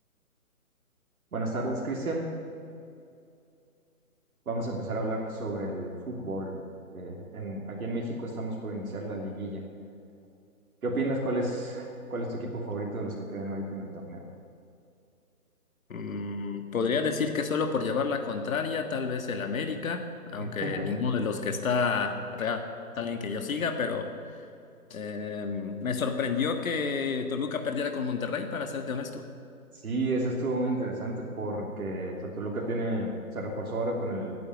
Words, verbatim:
Buenas tardes, Cristian. Vamos a empezar a hablar sobre el fútbol. Eh, en- aquí en México estamos por iniciar la liguilla. ¿Qué opinas? ¿Cuál es, cuál es tu equipo favorito de los que quedan ahorita en el torneo? Mm, podría decir que solo por llevar la contraria, tal vez el América, aunque ninguno de los que está real alguien que yo siga, pero eh, me sorprendió que Toluca perdiera con Monterrey, para serte honesto. Sí, eso estuvo muy interesante porque o sea, Toluca tiene, se reforzó ahora con el